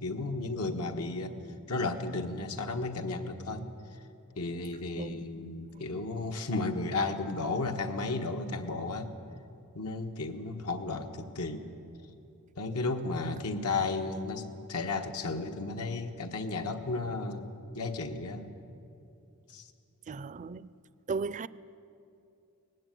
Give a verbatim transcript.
kiểu những người mà bị rối loạn tiền đình sau đó mới cảm nhận được thôi. Thì, thì, thì kiểu mọi người ai cũng đổ ra thang máy, đổ ra thang bộ á, nó kiểu nó hỗn loạn cực kỳ. Tới cái lúc mà thiên tai nó xảy ra thực sự thì mới thấy cảm thấy nhà đất nó giá trị á. Trời ơi, tôi thấy